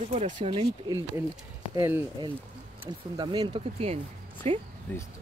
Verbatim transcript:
Decoración, el, el, el, el, el fundamento que tiene, ¿sí? Listo.